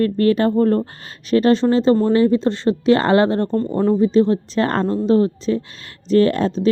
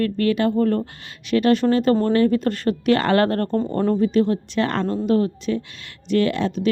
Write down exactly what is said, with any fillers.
বিয়েটা হলো সেটা শুনে তো মনের ভিতর সত্যি আলাদা রকম অনুভূতি হচ্ছে, আনন্দ হচ্ছে যে এতদিন